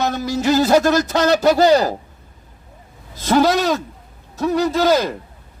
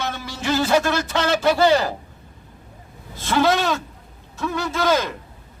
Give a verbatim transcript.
많은 민주인사들을 탄압하고 수많은 국민들을